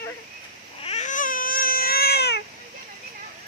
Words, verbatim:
(no speech)